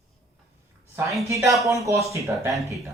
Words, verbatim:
sin theta upon cos theta, tan theta.